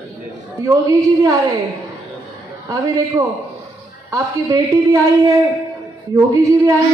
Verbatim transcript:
योगी जी भी आ रहे हैं। अभी देखो आपकी बेटी भी आई है, योगी जी भी आए।